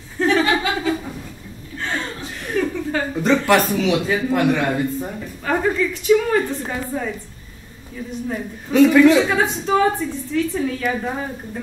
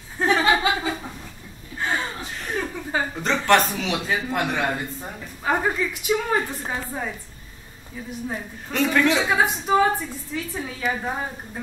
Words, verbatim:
Вдруг посмотрят, понравится. А как и к чему это сказать? Я даже знаю. Ну, например, когда в ситуации действительно я, да, когда